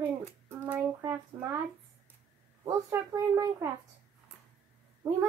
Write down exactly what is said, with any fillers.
in Minecraft mods, we'll start playing Minecraft. We might